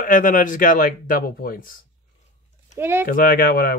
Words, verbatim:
And then I just got like double points. Because I got what I